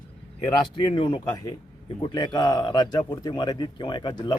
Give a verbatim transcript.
हे राष्ट्रीय निवडणूक आहे, हे कुठल्या एका राज्यापुरती मर्यादित किंवा एका जिल्हा